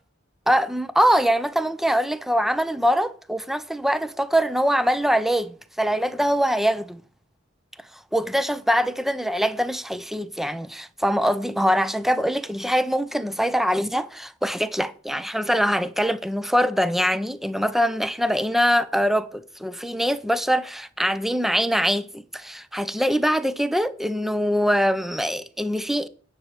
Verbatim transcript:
اه آه، يعني مثلا ممكن اقول لك هو عمل المرض وفي نفس الوقت افتكر ان هو عمل له علاج، فالعلاج ده هو هياخده، واكتشف بعد كده ان العلاج ده مش هيفيد يعني. فاهمه قصدي؟ ما هو انا عشان كده بقول لك ان في حاجات ممكن نسيطر عليها وحاجات لا. يعني احنا مثلا لو هنتكلم انه فرضا يعني انه مثلا احنا بقينا روبوتس وفي ناس بشر قاعدين معانا عادي، هتلاقي بعد كده انه آم، ان في